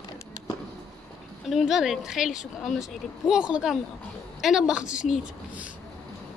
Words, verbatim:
Maar je moet wel het gele zoeken, anders eet ik per ongeluk aan. En dat mag dus niet.